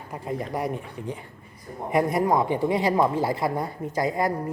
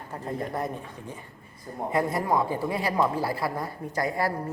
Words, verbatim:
ถ้าใครอยากได้เนี่ยอย่างนี้แฮนด์แฮนด์มอบเนี่ยตรงนี้แฮนด์มอบมีหลายคันนะมีใจแอน